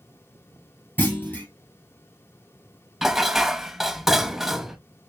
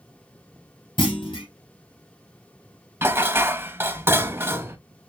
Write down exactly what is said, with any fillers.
(no speech)